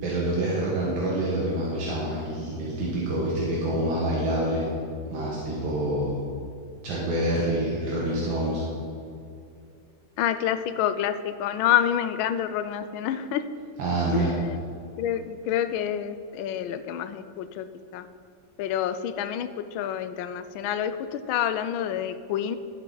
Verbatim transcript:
Pero lo que es rock and roll es lo que más me llama, el, el típico, viste, que es como más bailable, más tipo Chuck Berry, Rolling Stones. Ah, clásico, clásico. No, a mí me encanta el rock nacional. Ah, mira. Creo, creo que es eh, lo que más escucho quizá. Pero sí, también escucho internacional. Hoy justo estaba hablando de Queen